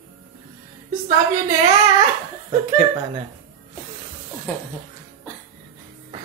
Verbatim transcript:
Stop yun eh! Sakit, Ana.